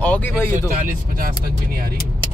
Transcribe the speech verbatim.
होगी भाई, ये तो चालीस पचास तक भी नहीं आ रही।